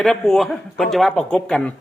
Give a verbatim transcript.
ถ้าปูเพิ่นจะว่าประกบกัน